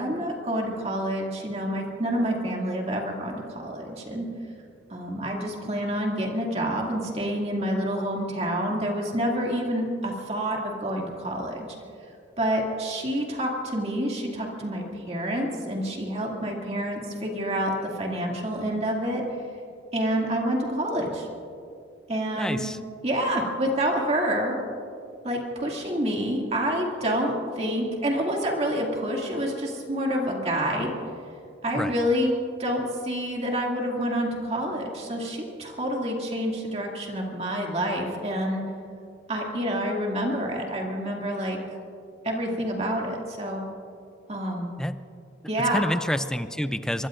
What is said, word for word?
I'm not going to college. You know, my none of my family have ever gone to college, and um, I just plan on getting a job and staying in my little hometown. There was never even a thought of going to college. But she talked to me, she talked to my parents, and she helped my parents figure out the financial end of it, and I went to college. And Nice. yeah, without her, like, pushing me, I don't think, and it wasn't really a push, it was just more of a guide. I Right. really don't see that I would have went on to college. So she totally changed the direction of my life, and I, you know, I remember it. I remember like everything about it. So, um, That that's kind of yeah, interesting too because